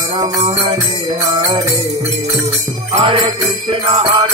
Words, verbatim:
Hare Hare Hare Krishna Hare